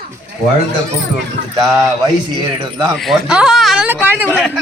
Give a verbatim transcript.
குழந்தை கூப்பிட்டு வயசு ஏறிடும் தான் குழந்தை